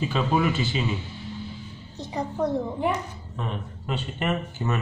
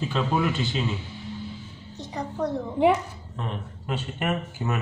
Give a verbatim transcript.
tiga puluh di sini. tiga puluh. Ya. Nah, maksudnya gimana?